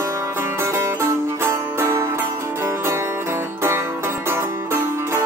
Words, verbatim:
(no speech)